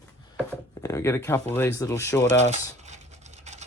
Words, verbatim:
And we get a couple of these little short ass